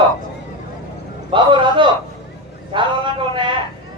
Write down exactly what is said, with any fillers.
బాబు రాదు చాలా ఉన్నట్టు ఉన్నాయా